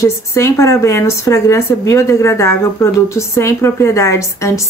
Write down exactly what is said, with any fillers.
sem parabenos, fragrância biodegradável, produtos sem propriedades anti